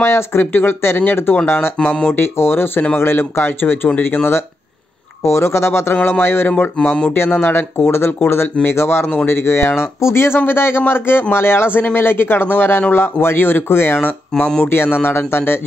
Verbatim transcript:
മായ സ്ക്രിപ്റ്റുകൾ തിരഞ്ഞെടുത്തുകൊണ്ടാണ് മമ്മൂട്ടി ഓരോ സിനിമകളിലും കാഴ്ചവെച്ചുകൊണ്ടിരിക്കുന്നത്. ഓരോ കഥാപാത്രങ്ങളുമായി വരുമ്പോൾ മമ്മൂട്ടി എന്ന നടൻ കൂടുതൽ കൂടുതൽ മികവാർന്നുകൊണ്ടിരിക്കുകയാണ്. പുതിയ സംവിധായകന്മാർക്ക് മലയാള സിനിമയിലേക്ക് കടന്നു വരാനുള്ള വഴി ഒരുക്കുകയാണ് മമ്മൂട്ടി എന്ന നടൻ തൻ്റെ